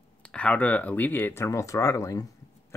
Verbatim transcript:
how to alleviate thermal throttling.